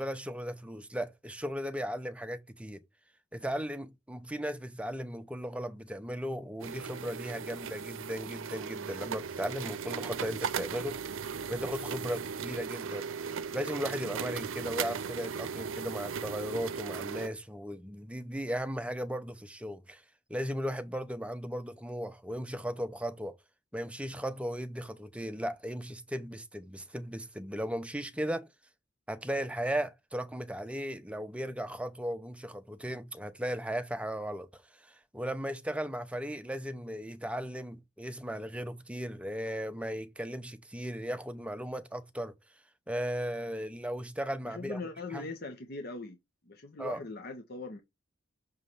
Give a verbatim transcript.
ولا الشغل ده فلوس. لا، الشغل ده بيعلم حاجات كتير. اتعلم، في ناس بتتعلم من كل غلط بتعمله، ودي خبرة ليها جامدة جدا جدا جدا. لما بتتعلم من كل خطأ انت بتعمله بتاخد خبرة كبيرة جدا. لازم الواحد يبقى مرن كده ويعرف كده يتأقلم كده مع التغيرات ومع الناس، ودي دي أهم حاجة برضو في الشغل. لازم الواحد برضو يبقى عنده برضو طموح ويمشي خطوة بخطوة. ما يمشيش خطوة ويدي خطوتين، لا يمشي ستيب ستيب ستيب ستيب. لو ما مشيش كده هتلاقي الحياة اتراكمت عليه. لو بيرجع خطوة وبيمشي خطوتين هتلاقي الحياة في حاجة غلط. ولما يشتغل مع فريق لازم يتعلم، يسمع لغيره كتير، آه، ما يتكلمش كتير، ياخد معلومات أكتر. آه، لو اشتغل مع بشوف بيئة انه لازم مريحة. يسأل كتير قوي. بشوف الواحد اه اللي عايز يطور